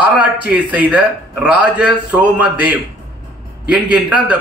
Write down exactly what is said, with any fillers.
ஆராய்ச்சியை செய்த ராஜ சோமதேவ் என்கின்ற அந்த